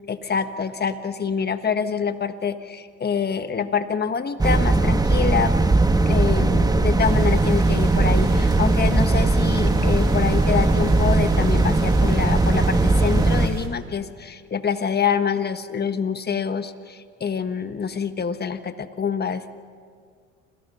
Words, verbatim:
Exacto, exacto. Sí, Miraflores es la parte, eh, la parte más bonita, más tranquila. Eh, de todas maneras tienes que ir por ahí. Aunque no sé si eh, por ahí te da tiempo de también pasear por la, por la parte centro de Lima, que es la Plaza de Armas, los, los museos. Em, no sé si te gustan las catacumbas.